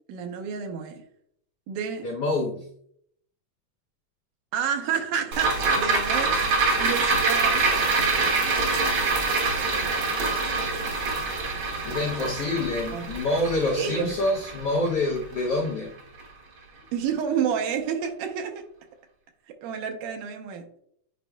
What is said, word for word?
La novia de Moe. De, de Moe. Ah, era imposible. Moe de los Simpsons, Moe de, de dónde? Yo, Moe. Como el arca de Noé, Moe.